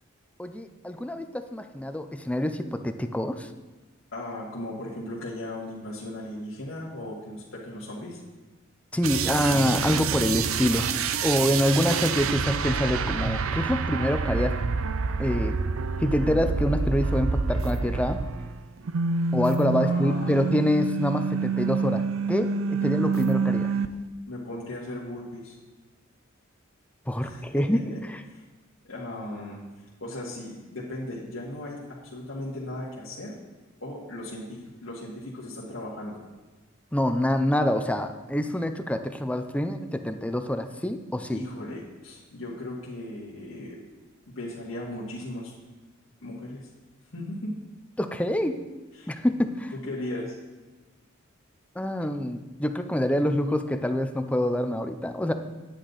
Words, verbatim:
Oye, ¿alguna vez te has imaginado escenarios hipotéticos? Ah, como por ejemplo que haya una invasión alienígena o que nos ataquen los zombies. Sí, ah, algo por el estilo. O en algunas otras veces has pensado como, ¿qué es lo primero que harías eh, si te enteras que un asteroide se va a impactar con la Tierra o algo la va a destruir, pero tienes nada más setenta y dos horas? ¿Qué sería lo primero que harías? Me pondría a hacer burpees. ¿Por qué? Am, o sea, sí, depende. Ya no hay absolutamente nada que hacer o los científ- los científicos están trabajando. No, na- nada, o sea, es un hecho que la Tierra se va a destruir en setenta y dos horas, ¿sí o sí? Híjole, yo creo que besaría a muchísimas mujeres. Ok. ¿Tú querías? Ah, yo creo que me daría los lujos que tal vez no puedo darme ahorita. O sea,